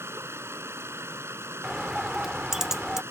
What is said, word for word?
(no speech)